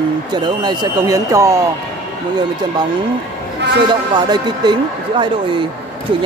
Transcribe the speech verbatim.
Trận đấu hôm nay sẽ cống hiến cho mọi người một trận bóng sôi động và đầy kịch tính giữa hai đội